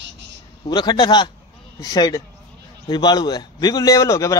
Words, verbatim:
पूरा खड्डा था इस साइड, बालू है बिल्कुल लेवल हो गया।